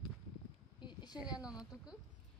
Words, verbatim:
一緒にあの乗っとく？